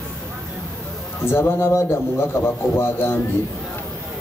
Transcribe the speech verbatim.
nze abaana ba Adamu nga Kabaka bw'agambye